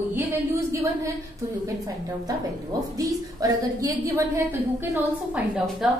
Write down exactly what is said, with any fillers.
ये value is given है तो you can find out the value of these, और अगर ये गिवन है तो you can also find out the